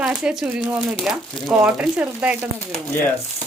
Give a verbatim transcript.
ചുരുങ്ങൊന്നുമില്ല. Cotton ചെറുതായിട്ടൊന്നും ചുരുങ്ങും.